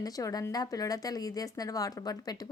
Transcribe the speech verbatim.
చూడండి ఆ పిల్లడు తెలియజేస్తున్నాడు వాటర్ బాటిల్ పెట్టుకుని.